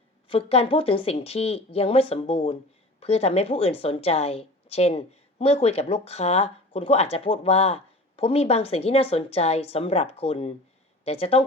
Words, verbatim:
ฝึกการพูดถึงสิ่งที่ยังไม่สมบูรณ์เพื่อทำให้ผู้อื่นสนใจเช่นเมื่อคุยกับลูกค้าคุณก็อาจจะพูดว่าผมมีบางสิ่งที่น่าสนใจสำหรับคุณแต่จะต้อง